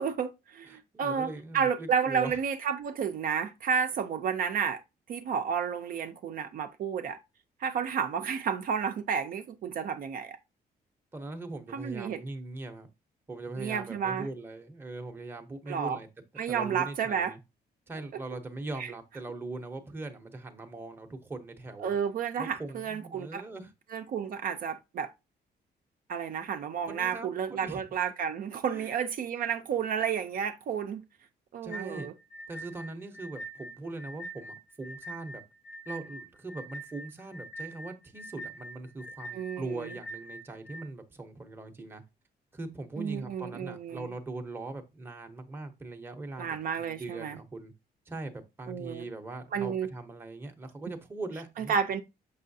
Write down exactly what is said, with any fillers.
เออ หรือว่าอะไรเงี้ย อ้าว แล้ว ไม่แล้ว กลแัว ล้ว แล้วนี่ถ้าพูดถึงนะ ถ้าสมมุติวันนั้นน่ะ ที่ผอ. โรงเรียนคุณน่ะมาพูดอะ ถ้าเขาถามว่า ใครทำท่อน้ำแตก นี่คือคุณจะทำยังไงอะ? ตอนนั้นคือผมจถะ้าพยายามมันมีเหตุ นิ่งเงียบครับ ผมจะพเงยีายามยบใแชบ่ไไมหม? ม่พูดอะไร เออ ผมพยายามพูด ไมเ่หรอ? พูดอะไร แต่ แต่ ไม่ยอมรแต่เรารู้ับใช่ไหม? ในใจนะ ใช่ เรา เราจะไม่ยอมรับ แต่เรารู้นะว่า เพื่อนอะมันจะหันมามองเราทุกคนในแถวเออ อะ เพื่อนจะห ก็คง เพื่อนคเุอณก็ อ เพื่อนคุณก็อาจจะแบบ อะไรนะ หันมามองหน้คนนีา้คคุับ ณเลิกคน นี้ ลัก ๆ ๆ กัน คนนี้ เออ ชี้มาทางคุณ อะไรอย่างเงี้ยคุณ เออ ใช่ แต่คือตอนนั้นนี่คือแบบผมพูดเลยนะว่า ผมอะฟุ้งซ่านแบบ เรา อ คือแบบมันฟุ้งซ่านแบบใช้คำว่าที่สุดอะ มัน มันคือความอืกลัวอย่างม หนึ่งในใจที่มันแบบส่งผลกับเราจริง ๆ นะ คือผมพูอืดจริงครับ ตอนนั้นน่ะ เรา เราม ๆ ๆ โดนล้อแบบนานมาก ๆ เป็นระยะเวลานาแบบเปนมาก็นเดเลยใชื่อไหม? อนอะคุณ ใช่ แบบบาเออ งทีแบบว่ามัน เราไปทำอะไร อย่างเงี้ย แล้วเขาก็จะพูดแล้ว มอันนเนี้ย กลายเป็น